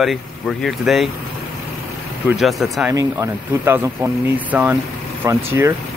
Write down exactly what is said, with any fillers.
We're here today to adjust the timing on a two thousand four Nissan Frontier.